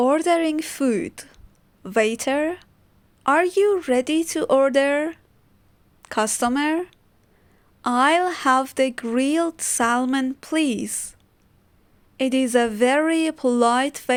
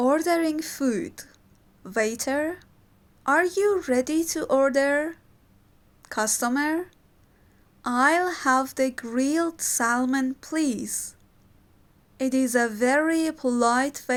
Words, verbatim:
Ordering food. Waiter, are you ready to order? Customer, I'll have the grilled salmon, please. It is a very polite way